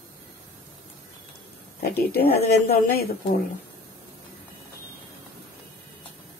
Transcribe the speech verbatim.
தட்டிட்டு அது வெந்த உடனே இது போடலாம்.